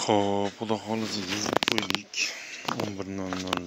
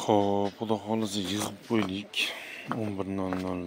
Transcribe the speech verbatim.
Hop, xudo xolisa yezib qo'ydik o'n bir nol nol